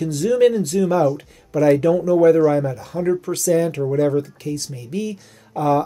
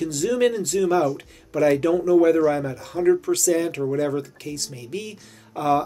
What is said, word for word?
I can zoom in and zoom out, but I don't know whether I'm at one hundred percent or whatever the case may be. Uh,